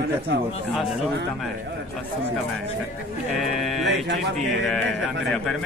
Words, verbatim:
Assolutamente, assolutamente. Eh, che dire, Andrea, per me